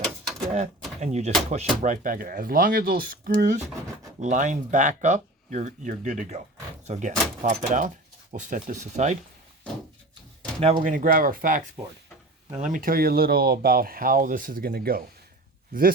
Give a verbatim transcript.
that, and you just push them right back in. As long as those screws line back up, you're, you're good to go. So again, pop it out. We'll set this aside. Now we're going to grab our fax board. Now let me tell you a little about how this is going to go.